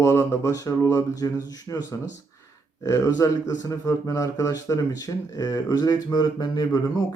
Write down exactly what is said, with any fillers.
bu alanda başarılı olabileceğinizi düşünüyorsanız özellikle sınıf öğretmeni arkadaşlarım için özel eğitim öğretmenliği bölümü